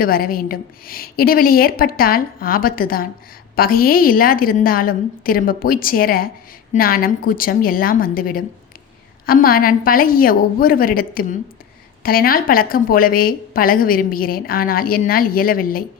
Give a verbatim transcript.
வர வேண்டும். இடைவெளி ஏற்பட்டால் ஆபத்து தான். பகையே இல்லாதிருந்தாலும் திரும்ப போய் சேர நாணம் கூச்சம் எல்லாம் வந்துவிடும். அம்மா, நான் பழகிய ஒவ்வொருவரிடத்தும் தலைநாள் பழக்கம் போலவே பழக விரும்புகிறேன். ஆனால் என்னால் இயலவில்லை.